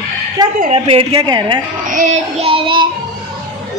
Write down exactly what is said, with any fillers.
क्या कह रहा है पेट? क्या कह रहा है? पेट कह रहा है